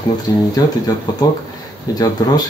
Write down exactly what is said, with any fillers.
Внутри не идет, идет поток, идет дрожь.